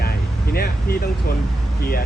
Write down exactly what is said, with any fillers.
ทีเนี้ยพี่ต้องชนเกียร์